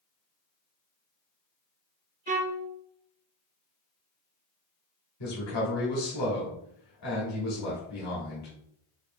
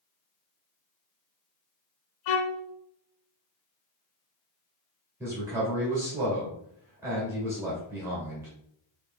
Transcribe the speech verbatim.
His recovery was slow, and he was left behind.